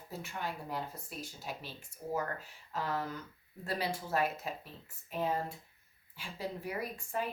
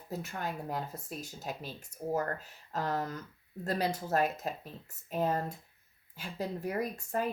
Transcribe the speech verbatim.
been trying the manifestation techniques or um, the mental diet techniques and have been very excited